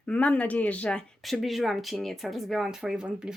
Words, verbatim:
Mam nadzieję, że przybliżyłam Ci nieco, rozwiałam Twoje wątpliwości.